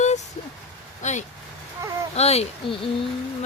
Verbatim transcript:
Ay. Ay. Mm-mm.